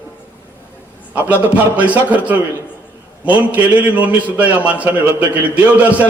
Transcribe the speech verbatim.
आपला तर फार पैसा खर्च होईल म्हणून केलेली नोंदणी सुद्धा या माणसाने रद्द केली. देवदर्शन